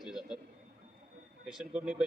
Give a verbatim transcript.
जातात. पेशंट कोणी